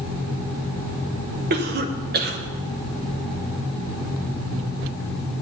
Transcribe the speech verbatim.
(no speech)